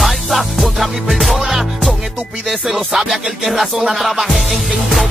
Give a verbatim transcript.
falsa contra mi persona. Son estupideces, lo sabe aquel que razona. Trabajé en Kenco